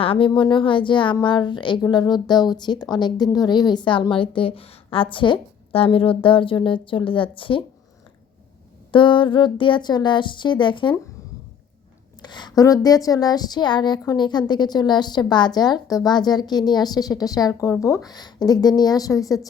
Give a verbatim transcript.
আমি মনে হয় যে আমার এগুলো রোদ দেওয়া উচিত, অনেক দিন ধরেই হয়েছে আলমারিতে আছে, তা আমি রোদ দেওয়ার জন্য চলে যাচ্ছি। তো রোদ দিয়ে চলে আসছি, দেখেন রোদ দিয়ে চলে আসছি। আর এখন এখান থেকে চলে আসছে বাজার, তো বাজার কি নিয়ে আসছে সেটা শেয়ার করব। এদিক দিয়ে নিয়ে আসা হয়েছে